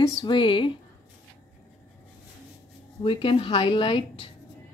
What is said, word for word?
This way we can highlight